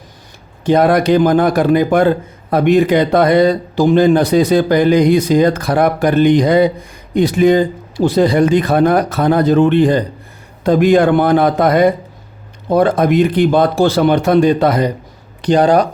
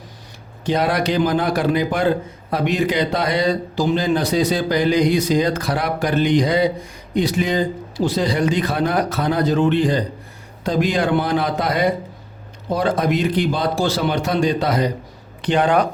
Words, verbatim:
कियारा के मना करने पर अबीर कहता है तुमने नशे से पहले ही सेहत ख़राब कर ली है, इसलिए उसे हेल्दी खाना खाना ज़रूरी है। तभी अरमान आता है और अबीर की बात को समर्थन देता है। कियारा